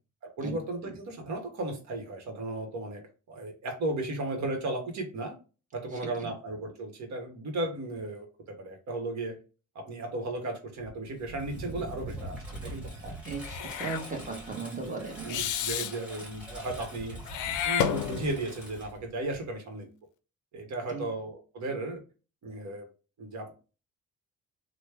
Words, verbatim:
আর পরিবর্তনটা কিন্তু সাধারণত ক্ষণস্থায়ী হয়। সাধারণত মানে অয় এত বেশি সময় ধরে চলা উচিত না। হয়তো কোন কারণে সেটাই। আপনার উপর চলছে। এটার দুই টা উম এ হতে পারে। একটা হলো গিয়ে আপনি এত ভালো কাজ করছেন, এত বেশি প্রেশার নিচ্ছেন বলে আরো প্রেশার আসছে। এটা কিন্তু হয়। বেশ চমৎকার মতো বলেন। হুম, যে যে উম হয়তো আপনি সুন্দরভাবে বুঝিয়ে দিয়েছেন যে, "না আমাকে যাই আসুক আমি সামলে নিবো।" এটা জি। হয়তো ওদের এ যা